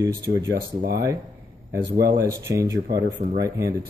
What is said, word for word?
Use to adjust lie, as well as change your putter from right-handed to